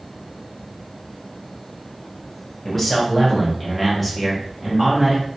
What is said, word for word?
It was self-leveling in an atmosphere and automatic